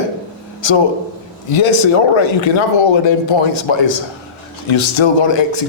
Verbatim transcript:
So yes, say all right, you can have all of them points, but it's you still got to execute.